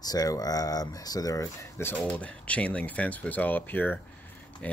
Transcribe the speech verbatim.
So, um, so there was this old chain link fence was all up here.